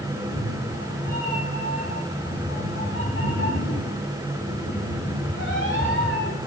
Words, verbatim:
(no speech)